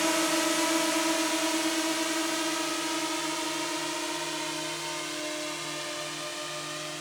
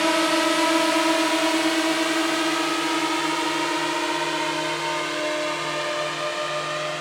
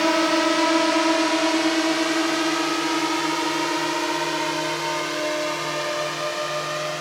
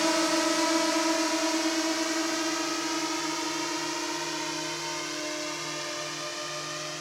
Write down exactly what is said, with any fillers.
(no speech)